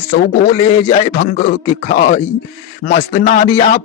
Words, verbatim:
सौ गोले जाए भंग के खाई। मस्त नारिया